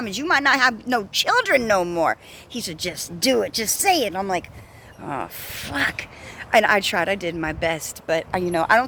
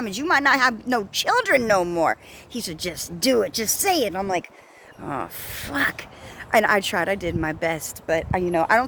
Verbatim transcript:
You might not have no children no more. He said, just do it. Just say it. And I'm like, oh, fuck. And I tried. I did my best. But, you know, I don't